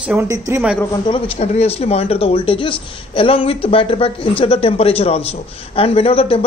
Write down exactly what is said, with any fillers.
seventy-three microcontroller which continuously monitor the voltages along with battery pack inside the temperature also, and whenever the temperature